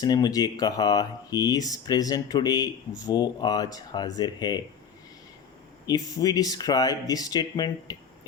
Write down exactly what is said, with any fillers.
उसने मुझे कहा ही इज़ प्रेजेंट टुडे, वो आज हाजिर है। If we describe this statement